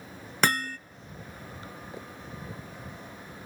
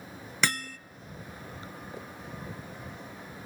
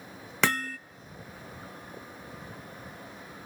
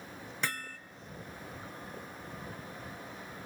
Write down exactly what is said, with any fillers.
(no speech)